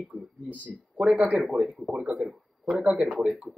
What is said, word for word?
引く ビーシー、これかけるこれ引くこれかけるこれかけるこれ引く